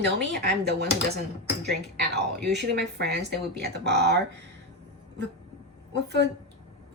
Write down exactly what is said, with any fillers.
You know me, I'm the one who doesn't drink at all. Usually my friends, they would be at the bar with, with a